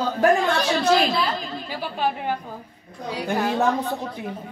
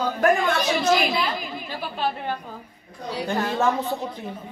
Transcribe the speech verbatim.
Ba naman action scene? Napapagod ako. Nahila mo sa kutin.